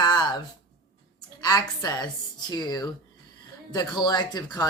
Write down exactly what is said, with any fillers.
have access to the collective consciousness